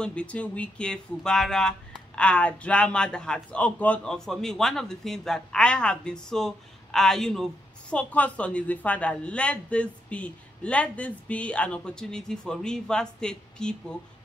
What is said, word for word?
between Wike, Fubara, uh, drama that has all gone on. For me, one of the things that I have been so, uh, you know, focused on is the fact that let this be, let this be an opportunity for Rivers State people